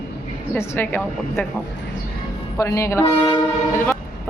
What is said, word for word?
ড্রেসটাই কেমন করতে দেখো, পরে নিয়ে গেলাম।